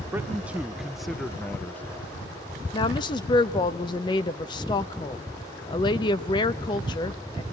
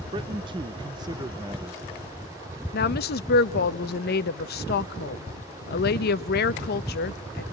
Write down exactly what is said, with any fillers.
Britain, too, considered matters. Now Missus Bergwald was a native of Stockholm, a lady of rare culture